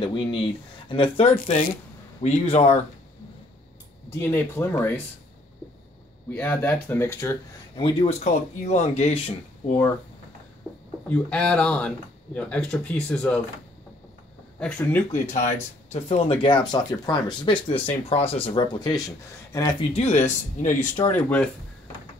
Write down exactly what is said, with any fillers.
that we need. And the third thing, we use our D N A polymerase. We add that to the mixture, and we do what's called elongation, or you add on, you know, extra pieces of extra nucleotides to fill in the gaps off your primers. It's basically the same process of replication. And if you do this, you know, you started with